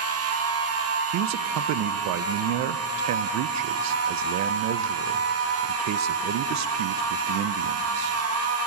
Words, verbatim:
He was accompanied by Mynheer Ten Breeches as land measurer in case of any dispute with the Indians.